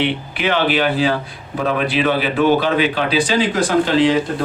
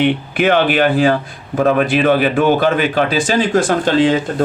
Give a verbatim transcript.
के आ गया यहाँ बराबर जीरो आ गया, दो कर वे कार्टेशियन इक्वेशन के लिए तो